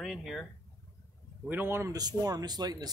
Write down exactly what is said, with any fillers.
in here. We don't want them to swarm this late in the